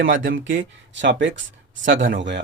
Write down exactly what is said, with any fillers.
माध्यम के सापेक्ष सघन हो गया।